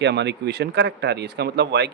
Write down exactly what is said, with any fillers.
कि हमारी equation correct आ रही है। इसका मतलब y